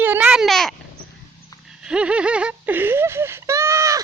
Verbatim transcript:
อยู่นั่นแหละ